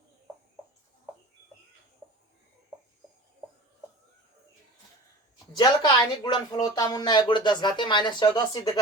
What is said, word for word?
जल का आयनिक गुणनफल होता है गुण दस घाते माइनस चौदह सिद्ध